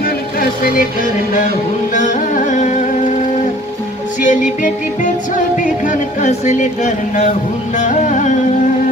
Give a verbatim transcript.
कसले गर्न हुन्न चेली बेटी बेच्छ बिखन कसले गर्न हुन्न